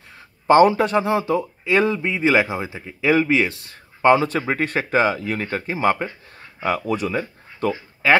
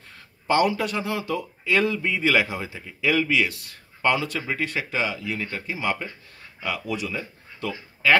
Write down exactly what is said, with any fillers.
পাউন্ডটা সাধারণত L B দিয়ে লেখা হয়ে থাকে, এল বি এস। পাউন্ড হচ্ছে ব্রিটিশ একটা ইউনিট আর কি, মাপের, ওজনের। তো